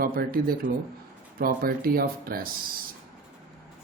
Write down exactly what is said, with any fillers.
Property देख लो, property of trace.